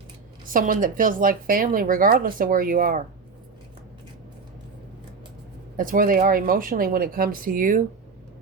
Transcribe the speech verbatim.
someone that feels like family regardless of where you are. That's where they are emotionally when it comes to you.